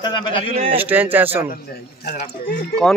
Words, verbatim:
stand चार सौ कौन